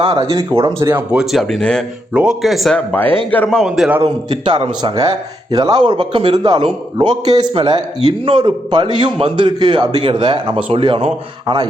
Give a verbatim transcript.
ரஜினிக்கு உடம்பு சரியாக போச்சு அப்படின்னு லோகேஷை பயங்கரமாக வந்து எல்லாரும் திட்ட ஆரம்பிச்சாங்க. இதெல்லாம் ஒரு பக்கம் இருந்தாலும் லோகேஷ் மேலே இன்னொரு பழியும் வந்திருக்கு அப்படிங்கிறத நம்ம சொல்லியானோம். ஆனால்